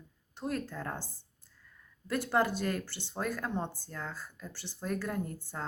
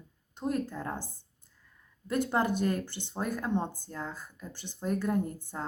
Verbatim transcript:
tu i teraz. Być bardziej przy swoich emocjach, przy swoich granicach.